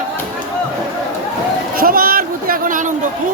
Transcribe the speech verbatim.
সবার প্রতি এখন আনন্দ।